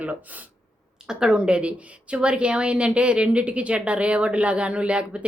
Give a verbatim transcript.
అక్కడ ఉండేది. చివరికి ఏమైందంటే రెండిటికి చెడ్డ రేవడిలాగాను లేకపోతే